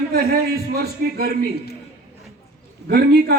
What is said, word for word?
है इस वर्ष की गर्मी गर्मी का